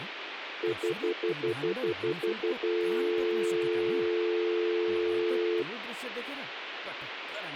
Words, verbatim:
Kesari पिंधांडा uniform को कान पकड़ सके कमी नहीं तो तू दृश्य देखे ना